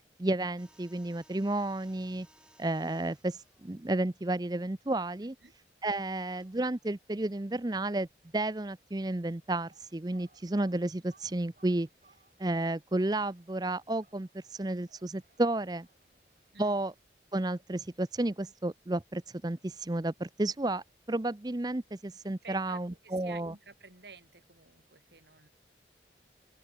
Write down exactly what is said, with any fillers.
Gli eventi, quindi matrimoni, ehm, fes mhmm, eventi vari ed eventuali. Ehm, durante il periodo invernale deve un attimino inventarsi, quindi ci sono delle situazioni in cui, ehm, collabora o con persone del suo settore Mh. o con altre situazioni, questo lo apprezzo tantissimo da parte sua. Probabilmente si Cioè il assenterà un fatto che sia po' intraprendente comunque, che non